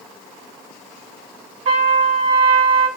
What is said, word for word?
(no speech)